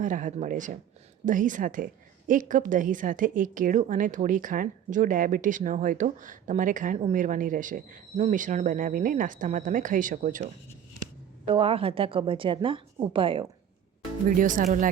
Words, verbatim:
રાહત મળે છે. દહીં સાથે એક કપ દહીં સાથે એક કેળું અને થોડી ખાંડ, જો ડાયાબિટીસ ન હોય તો તમારે ખાંડ ઉમેરવાની રહેશે, નું મિશ્રણ બનાવીને નાસ્તામાં તમે ખાઈ શકો છો. તો આ હતા કબજિયાતના ઉપાયો. વિડીયો સારો લાગે